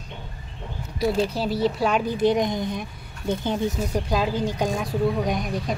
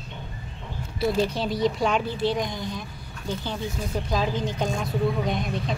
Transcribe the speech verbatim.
तो देखें अभी ये फ्लावर भी दे रहे हैं। देखें अभी इसमें से फ्लावर भी निकलना शुरू हो गए हैं। देखें